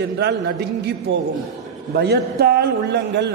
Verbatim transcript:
என்றால் நடுங்கி போகும், பயத்தால் உள்ளங்கள்